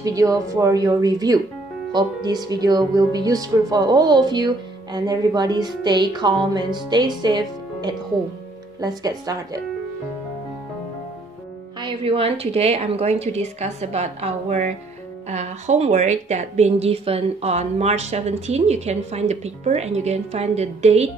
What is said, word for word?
video for your review. Hope this video will be useful for all of you, and everybody stay calm and stay safe at home. Let's get started. Hi everyone, today I'm going to discuss about our uh, homework that been given on March seventeenth. You can find the paper and you can find the date